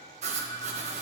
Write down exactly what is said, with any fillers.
(no speech)